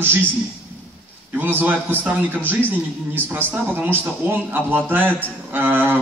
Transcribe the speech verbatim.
жизни. Его называют кустарником жизни неспроста, потому что он обладает... Э,